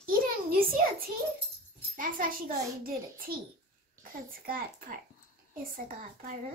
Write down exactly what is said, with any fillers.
You didn't, you see a T? That's why she go, you did a T. Because God part. It's a God part.